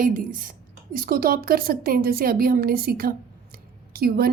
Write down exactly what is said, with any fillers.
This, इसको तो आप कर सकते हैं। जैसे अभी हमने सीखा कि वन